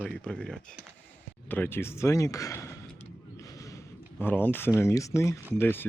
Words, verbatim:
і перевіряти. Третій сценік. Грант семимісний, десять